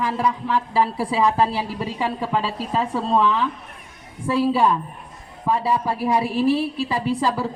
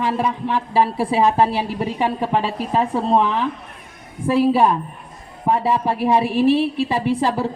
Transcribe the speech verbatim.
rahmat dan kesehatan yang diberikan kepada kita semua, sehingga pada pagi hari ini kita bisa ber